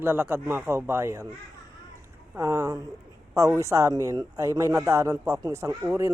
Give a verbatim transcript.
Lalakad mga kaubayan, uh, pauwi sa amin ay may nadaanan po akong isang uri